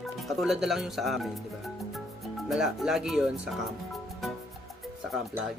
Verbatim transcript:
Katulad na lang yung sa amin, di ba? Lagi yon sa camp. Sa camp lagi.